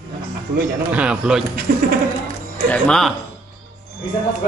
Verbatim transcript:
Fluid ya, no? Ah, fluid. Jak mana?